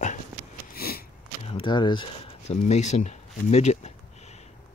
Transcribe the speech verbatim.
You know what that is? It's a mason, a midget.